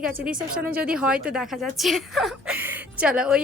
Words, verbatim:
ঠিক আছে রিসেপশনে যদি হয় তো দেখা যাচ্ছে চলো ওই